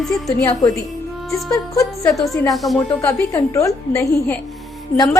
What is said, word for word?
दुनिया को दी, जिस पर खुद सतोशी नाकामोटो का भी कंट्रोल नहीं है। नंबर